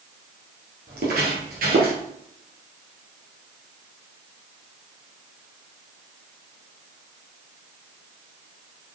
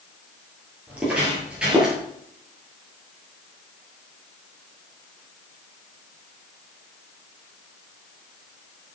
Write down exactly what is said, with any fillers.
(no speech)